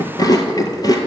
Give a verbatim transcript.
(no speech)